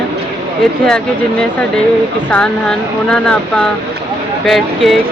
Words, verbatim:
ਇੱਥੇ ਆ ਕੇ ਜਿੰਨੇ ਸਾਡੇ ਕਿਸਾਨ ਹਨ ਉਹਨਾਂ ਨਾਲ ਆਪਾਂ ਬੈਠ ਕੇ